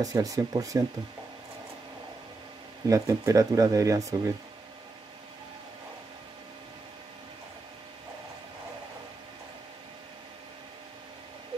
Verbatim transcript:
hacia el cien por ciento y las temperaturas deberían subir.